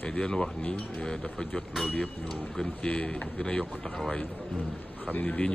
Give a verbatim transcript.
di leen wax ni dafa jot loolu yëpp ñu gën cee gën a yokk taxawaay xam ni lii